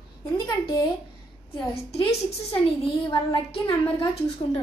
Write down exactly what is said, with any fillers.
ఎందుకంటే three sixes అనేది వాళ్ళ లక్కీ నెంబర్గా చూసుకుంటారు.